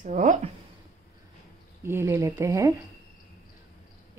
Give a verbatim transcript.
तो ये ले लेते हैं